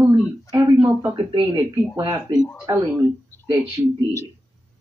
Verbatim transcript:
Every motherfucking thing that people have been telling me that you did.